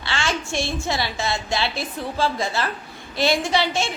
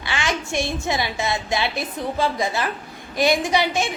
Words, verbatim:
Act చేయించారంట. That is super కదా. ఎందుకంటే